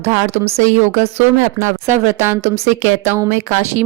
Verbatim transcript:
उद्धार तुमसे ही होगा। सो मैं अपना सब वृतांत तुमसे कहता हूँ। मैं काशी